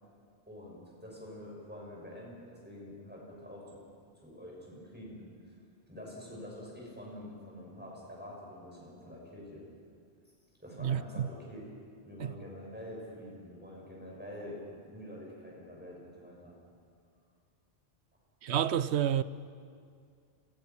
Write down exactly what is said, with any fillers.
Und das wollen wir wollen wir beenden, deswegen hört bitte auf, zu zu euch zu bekriegen. Das ist so das, was ich von 'nem von 'nem Papst erwarte, ein bisschen von der Kirche. Dass man Ja. einfach sagt: „Okay, wir wollen generell Frieden, wir wollen generell Brüderlichkeit in der Welt“ und so weiter. Ja, das, äh